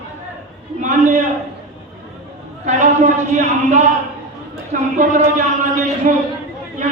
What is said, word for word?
माननीय कैलासवासी आमदार संपतराव देशमुख